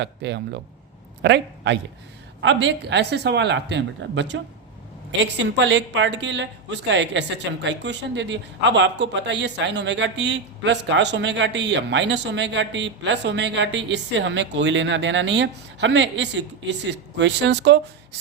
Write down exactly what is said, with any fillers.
सकते हैं हम लोग, राइट। आइए अब एक ऐसे सवाल आते हैं बेटा बच्चों, एक सिंपल एक पार्टिकल है, उसका एक एस एच एम का इक्वेशन दे दिया। अब आपको पता है ये sine omega T plus cos omega T या minus omega T plus omega T, इससे हमें कोई लेना देना नहीं है। हमें इस इस इक्वेशंस को